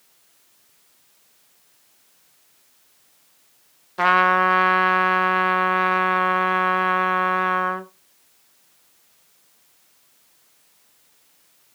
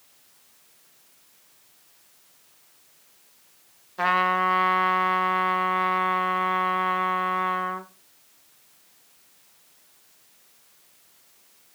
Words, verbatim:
(no speech)